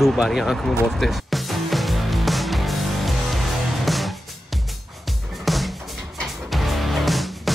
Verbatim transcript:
धूप आ रही है आँख में बहुत तेज।